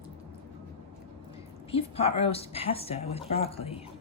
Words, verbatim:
Beef pot roast pasta with broccoli.